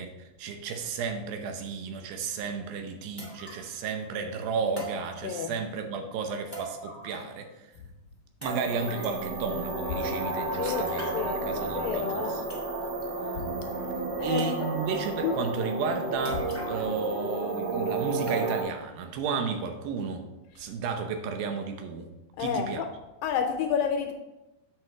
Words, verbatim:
c'è sempre casino, c'è sempre litigio, c'è sempre droga, c'è sì. sempre qualcosa che fa scoppiare. Magari anche qualche donna, come dicevi te giustamente, nel caso dei Beatles. E invece per quanto riguarda uh, la musica italiana, tu ami qualcuno, dato che parliamo di Pooh? Chi eh, ti piace? Allora, ti dico la verità.